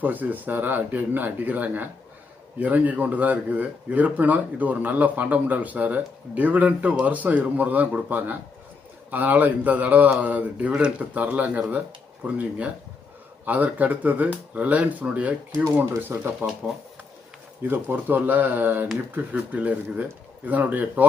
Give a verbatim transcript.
பொசிஷராக அடி அடின்னு அடிக்கிறாங்க, இறங்கி கொண்டு தான் இருக்குது. இருப்பினும் இது ஒரு நல்ல ஃபண்டமெண்டல் ஷேரு. டிவிடெண்ட்டு வருஷம் இருமுறை தான் கொடுப்பாங்க. அதனால் இந்த தடவை டிவிடெண்ட்டு தரலைங்கிறத புரிஞ்சுங்க. அதற்கடுத்தது ரிலையன்ஸினுடைய கியூ ஒன் ரிசல்ட்டை பார்ப்போம். இதை பொறுத்தவரை நிஃப்டி ஃபிஃப்டியில் இருக்குது. இதனுடைய